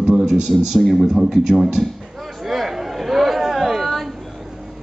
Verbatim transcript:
Burgess and singing with Hokey Joint.